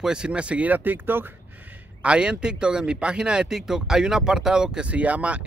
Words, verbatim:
puedes irme a seguir a TikTok. Ahí en TikTok, en mi página de TikTok, hay un apartado que se llama